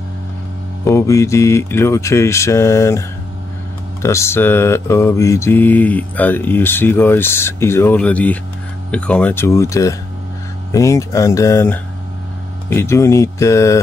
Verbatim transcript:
O B D location. That's uh, O B D. Uh, you see, guys, is already coming to the thing, and then we do need the